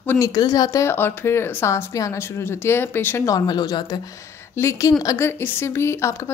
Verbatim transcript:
वो निकल जाता है और फिर सांस भी आना शुरू हो जाती है, पेशेंट नॉर्मल हो जाता है। लेकिन अगर इससे भी आपके पास